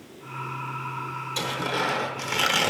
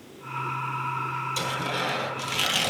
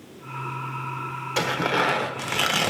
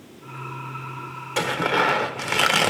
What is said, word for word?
(no speech)